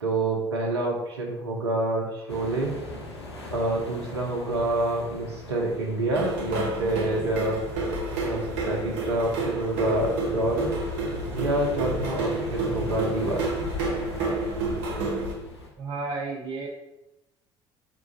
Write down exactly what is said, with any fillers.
तो पहला ऑप्शन होगा शोले, अ, दूसरा होगा मिस्टर इंडिया, या फिर अ, तीसरा ऑप्शन होगा रॉन, या चौथा ऑप्शन होगा दीवार। भाई ये